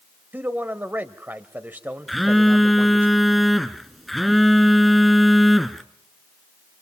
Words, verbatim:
Two to one on the red, cried Featherstone, betting on the one.